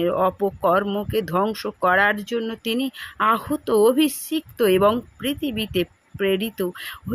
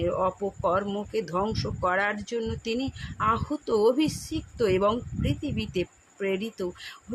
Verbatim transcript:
অপকর্মকে ধ্বংস করার জন্য তিনি আহত, অভিষিক্ত এবং পৃথিবীতে প্রেরিত